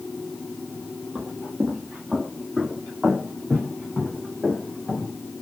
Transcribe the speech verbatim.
(no speech)